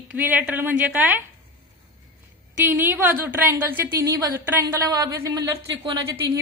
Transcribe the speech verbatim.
Equilateral म्हणजे काय? तिन्ही बाजू, ट्रायंगलचे तिन्ही बाजू. ट्रायंगल ऑब्विसली म्हणलं त्रिकोणाचे तिन्ही